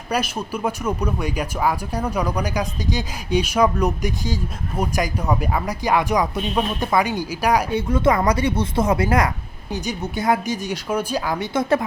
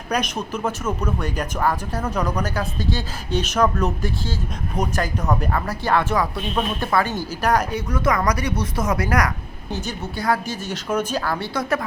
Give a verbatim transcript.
প্রায় সত্তর বছর ওপরে হয়ে গেছে, আজও কেন জনগণের কাছ থেকে এইসব লোভ দেখিয়ে ভোট চাইতে হবে? আমরা কি আজও আত্মনির্ভর হতে পারিনি? এটা এগুলো তো আমাদেরই বুঝতে হবে না। নিজের বুকে হাত দিয়ে জিজ্ঞেস করো যে আমি তো একটা